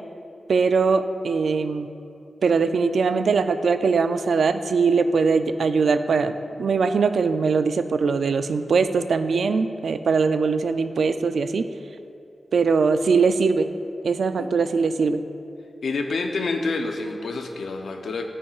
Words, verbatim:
pero, eh, pero definitivamente la factura que le vamos a dar sí le puede ayudar para, me imagino que me lo dice por lo de los impuestos también, eh, para la devolución de impuestos y así, pero sí le sirve, esa factura sí le sirve. Independientemente de los impuestos que la factura